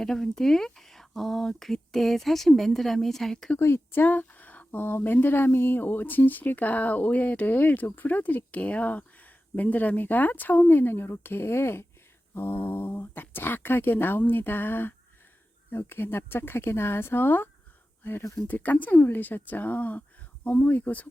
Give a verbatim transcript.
여러분들 어, 그때 사신 맨드라미 잘 크고 있죠? 어, 맨드라미 오, 진실과 오해를 좀 풀어드릴게요. 맨드라미가 처음에는 이렇게 어, 납작하게 나옵니다. 이렇게 납작하게 나와서 어, 여러분들 깜짝 놀라셨죠? 어머, 이거 속